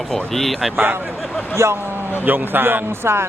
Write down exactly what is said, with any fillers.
โอ้โหที่ไอปาร์คยองยองซานยองซาน